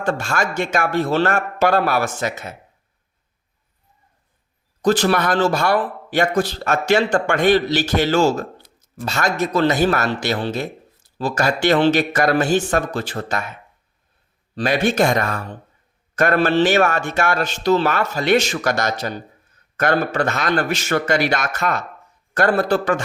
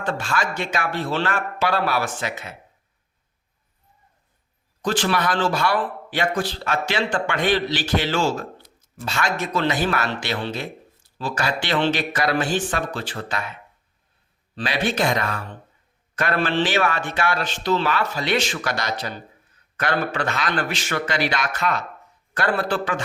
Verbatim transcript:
भाग्य का भी होना परम आवश्यक है। कुछ महानुभाव या कुछ अत्यंत पढ़े लिखे लोग भाग्य को नहीं मानते होंगे, वो कहते होंगे कर्म ही सब कुछ होता है। मैं भी कह रहा हूँ कर्मण्येवाधिकारस्तु मा फलेषु कदाचन, कर्म प्रधान विश्व करि राखा, कर्म तो प्रधान